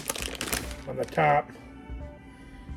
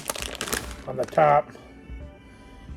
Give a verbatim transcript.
on the top.